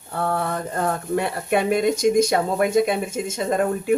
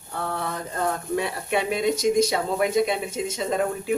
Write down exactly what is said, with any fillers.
कॅमेऱ्याची दिशा, मोबाईलच्या कॅमेऱ्याची दिशा जरा उलटी